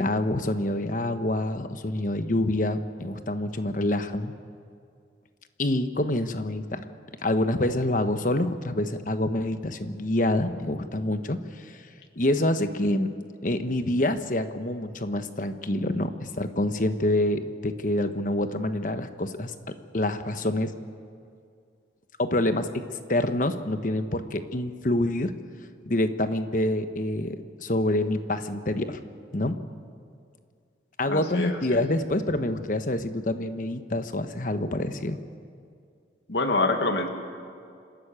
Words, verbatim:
agua, sonido de agua o sonido de lluvia, me gusta mucho, me relajan. Y comienzo a meditar. Algunas veces lo hago solo, otras veces hago meditación guiada, me gusta mucho. Y eso hace que eh, mi día sea como mucho más tranquilo, ¿no? Estar consciente de, de que de alguna u otra manera las cosas, las razones o problemas externos no tienen por qué influir directamente eh, sobre mi paz interior, ¿no? Hago Así otras es. actividades después, pero me gustaría saber si tú también meditas o haces algo parecido. Bueno, ahora que lo, men-